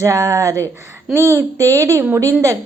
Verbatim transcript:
ஜாரு. நீ தேடி முடிந்த